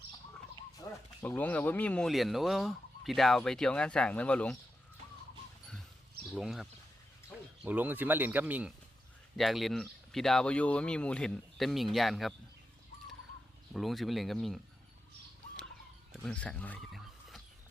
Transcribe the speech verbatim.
บักหลวงกับว่ามีมูเหรียญโอ้พี่ดาวไปเที่ยวงานสร้างเหมือนบักหลวงบักหลวงครับบักหลวงสิมาเหรียญกับมิงอยากเหรียญพี่ดาวไปอยู่ว่ามีมูเหรียญแต่มิงยานครับบักหลวงสิมาเหรียญกับมิงไปเบิ่งสร้างหน่อย